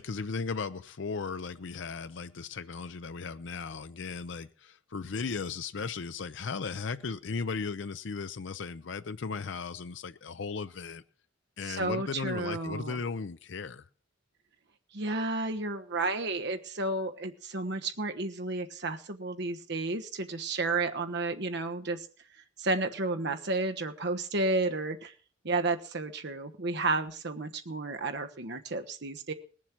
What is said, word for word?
Because if you think about before, like we had like this technology that we have now, again, like for videos especially, it's like, how the heck is anybody going to see this unless I invite them to my house and it's like a whole event? And what So if they don't even like it? What if they true. don't even care? Yeah, you're right. It's so it's so much more easily accessible these days to just share it on the, you know, just send it through a message or post it or yeah, that's so true. We have so much more at our fingertips these days.